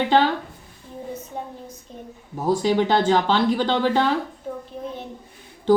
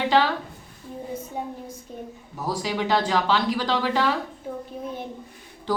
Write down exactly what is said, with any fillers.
बेटा यूरोस्लाम new scale. बहुत सही बेटा। जापान की बताओ बेटा। टोक्यो येन।